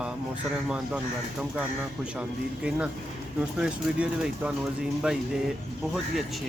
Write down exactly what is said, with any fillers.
ਮੌਸਰ ਰਹਿਮਾਨ ਤੁਹਾਨੂੰ ਵੈਲਕਮ ਕਰਨਾ, ਖੁਸ਼ ਆਮਦੀਦ ਕਹਿਣਾ। ਦੋਸਤੋ ਇਸ ਵੀਡੀਓ ਦੇ ਵਿੱਚ ਤੁਹਾਨੂੰ ਅਜ਼ੀਮ ਭਾਈ ਦੇ ਬਹੁਤ ਹੀ ਅੱਛੇ